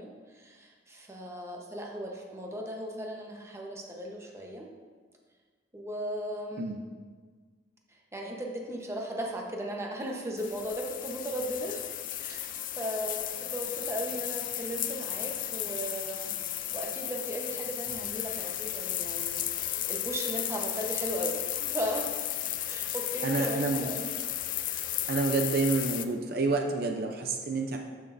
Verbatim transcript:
ف فلأ هو الف الموضوع ده هو فعلًا أنا هاحاول أستغلّه شوية، وآمم إمم. يعني أنت ادّيتني بصراحة دَفعة كده إن أنا هانفّذ الموضوع ده، كنت مترددة، فكنت مبسوطة أوي إن أنا اتكلمت معاك، و وأكيد لو في أي حاجة تانية هاجي لك على طول تاني يعني الpush اللي أنت عملتها دي حلوة أوي، ف أوكي أنا أنا م أنا بجد دايمًا موجود في أي وقت بجد لو حسيتِ إن أنتِ